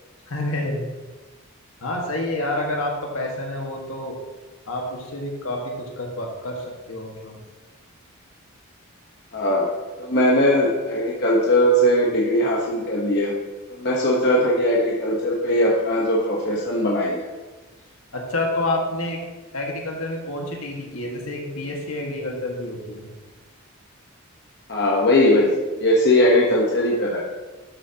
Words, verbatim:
अरे! हाँ, सही है यार, अगर आपका पैशन है वो तो आप उससे भी काफ़ी कुछ कर पा कर सकते हो अपनी वहाँ से। हाँ, तो मैंने एग्रीकल्चर से डिग्री हासिल कर ली है। तो मैं सोच रहा था कि एग्रीकल्चर पे ही अपना जो प्रोफ़ेशन बनाएँ। अच्छा, तो आपने एग्रीकल्चर में कौन-सी डिग्री की है? जैसे एक बीएससी एग्रीकल्चर भी होती है। हाँ, वही वही। बीएससी एग्रीकल्चर ही करा है।